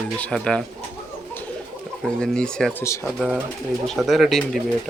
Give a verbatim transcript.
এই যে সাদা, তারপরে যে নিচে আছে সাদা, এই যে সাদা, এটা ডিম দিবে এটা।